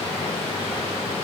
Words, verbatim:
(no speech)